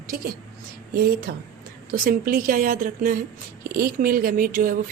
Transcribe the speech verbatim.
ठीक है, यही था। तो सिंपली क्या याद रखना है कि एक मेल गैमेट जो है वो